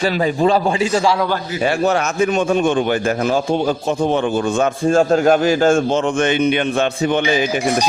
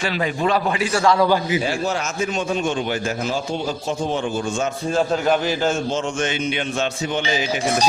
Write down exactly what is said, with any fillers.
কেন ভাই বুড়া বডি তো দানো বাকি একবার হাতির মতন গরু ভাই দেখেন অত কত বড় গরু জার্সি জাতের গাভী এটা বড় যে ইন্ডিয়ান জার্সি বলে এটা কিন্তু